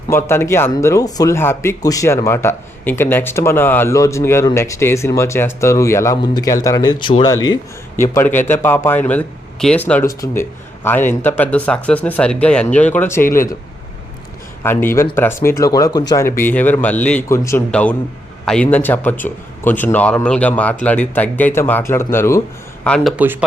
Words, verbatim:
మొత్తానికి అందరూ full happy, ఖుషి అనమాట. ఇంకా నెక్స్ట్ మన అల్లు అర్జున్ గారు నెక్స్ట్ ఏ సినిమా చేస్తారు, ఎలా ముందుకు వెళ్తారు అనేది చూడాలి. ఇప్పటికైతే పాప ఆయన మీద కేసు నడుస్తుంది. ఆయన ఇంత పెద్ద సక్సెస్ని సరిగ్గా ఎంజాయ్ కూడా చేయలేదు. అండ్ ఈవెన్ ప్రెస్ మీట్లో కూడా కొంచెం ఆయన బిహేవియర్ మళ్ళీ కొంచెం డౌన్ అయ్యిందని చెప్పొచ్చు. కొంచెం నార్మల్గా మాట్లాడి తగ్గి అయితే మాట్లాడుతున్నారు. అండ్ పుష్ప